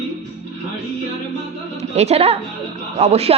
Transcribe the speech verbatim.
এছাড়া অবশ্যই